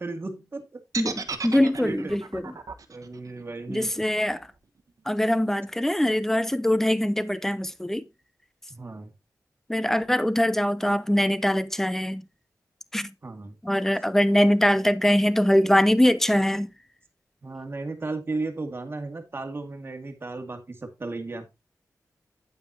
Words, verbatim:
बिल्कुल बिल्कुल। अरे भाई। जिससे अगर हम बात करें, हरिद्वार से दो ढाई घंटे पड़ता है मसूरी। हाँ फिर अगर उधर जाओ तो आप नैनीताल अच्छा है। हाँ और अगर नैनीताल तक गए हैं तो हल्द्वानी भी अच्छा है। हाँ, नैनीताल के लिए तो गाना है ना, तालों में नैनीताल बाकी सब तलैया।